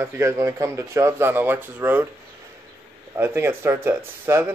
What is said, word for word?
If you guys want to come to Chubb's on Alexis Road, I think it starts at seven.